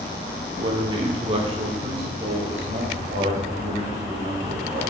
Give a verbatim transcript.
whether the intellectual principle is met by the individual member of